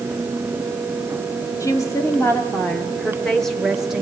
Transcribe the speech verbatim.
She was sitting by the fire, her face resting